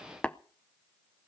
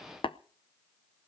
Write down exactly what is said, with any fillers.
(no speech)